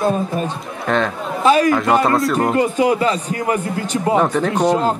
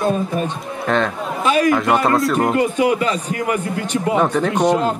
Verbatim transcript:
É, a Jota vacilou. Gostou das rimas e beatbox? Não, tem nem como.